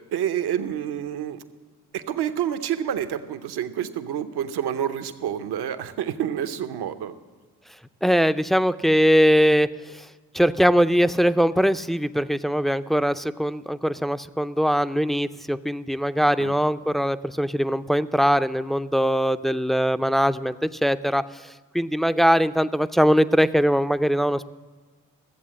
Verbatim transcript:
E, ehm, e come come ci rimanete appunto se in questo gruppo, insomma, non risponde in nessun modo? Eh, diciamo che cerchiamo di essere comprensivi perché diciamo vabbè ancora al secon ancora siamo al secondo anno, inizio, quindi magari, no, ancora le persone ci devono un po' entrare nel mondo del management, eccetera. Quindi magari intanto facciamo noi tre che abbiamo magari, no, uno s